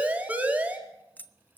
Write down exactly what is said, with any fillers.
(no speech)